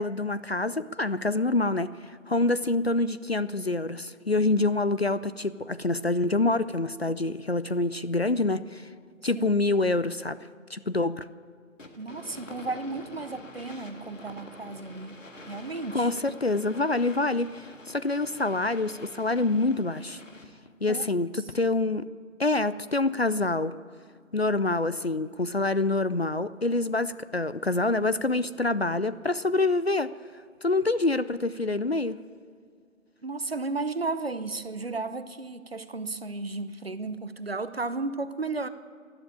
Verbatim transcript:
de uma casa, claro, uma casa normal, né? Ronda assim em torno de quinhentos euros. E hoje em dia um aluguel tá tipo, aqui na cidade onde eu moro, que é uma cidade relativamente grande, né? Tipo mil euros, sabe? Tipo dobro. Nossa, então vale muito mais a pena comprar uma casa ali, realmente. Com certeza, vale, vale. Só que daí os salários, o salário é muito baixo. E assim, tu ter um... É, tu ter um casal normal, assim, com salário normal, eles basic... uh, o casal, né, basicamente trabalha pra sobreviver. Tu não tem dinheiro pra ter filho aí no meio. Nossa, eu não imaginava isso. Eu jurava que, que as condições de emprego em Portugal estavam um pouco melhor.